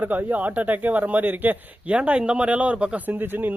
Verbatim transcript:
ஐயோ ஹார்ட் அட்டாக்கே வர மாதிரி இருக்கே, ஏன்டா இந்த மாதிரி எல்லாம் ஒரு பக்கம் சிந்திச்சுன்னு